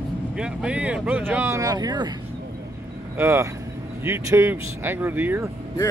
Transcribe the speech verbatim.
Got me and Brother John out here. Uh, YouTube's Angler of the Year. Yeah.